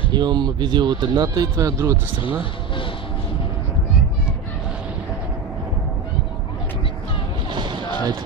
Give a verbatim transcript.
Имам видео от едната и това е от другата страна.